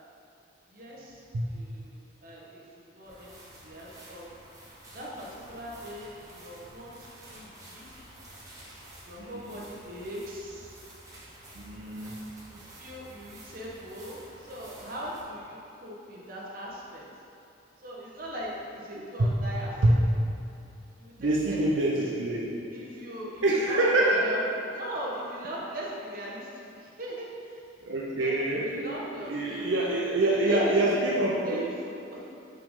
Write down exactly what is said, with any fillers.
Yes, you uh, if you go ahead with theirs, but that particular day your phone switch, your whole body aches, you feel irritable. So how do you cope in that aspect? So it's not like it's a do or die affair. You They still need them to definitely, play. if you if you want to help, no, if you love, let's be realistic. If Okay. you love your Yeah, yeah, phone, yeah, yeah, yeah. yeah, Speaking of, painful.